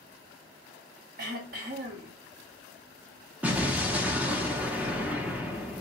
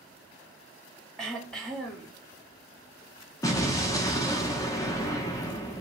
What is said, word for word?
(no speech)